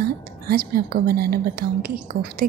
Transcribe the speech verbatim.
आज मैं आपको बनाना बताऊंगी कोफ्ते